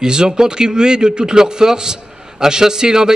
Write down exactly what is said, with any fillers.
Ils ont contribué de toute leur force à chasser l'envahisseur.